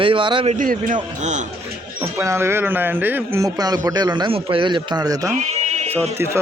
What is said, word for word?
ఇది వారా పెట్టి చెప్పినావు ముప్పై నాలుగు వేలు ఉన్నాయండి. ముప్పై నాలుగు పొట్టేలు ఉన్నాయి. ముప్పై ఐదు వేలు చెప్తున్నాడు జత. సో తీసుకో.